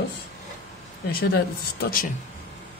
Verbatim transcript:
ensure that it is touching.